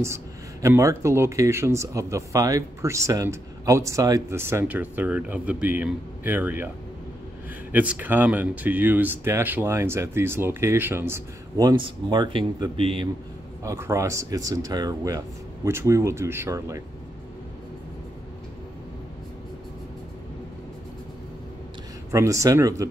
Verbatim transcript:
and mark the locations of the five percent outside the center third of the beam area. It's common to use dashed lines at these locations once marking the beam across its entire width, which we will do shortly. From the center of the